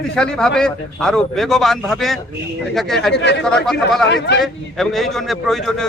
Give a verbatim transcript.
শক্তিশালী ভাবে আরো বেগবান ভাবে এটাকে অ্যাড্রেস করার কথা বলা হয়েছে এবং এই জন্য প্রয়োজনীয়